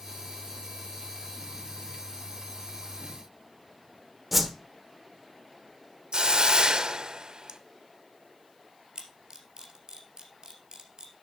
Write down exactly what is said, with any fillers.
(no speech)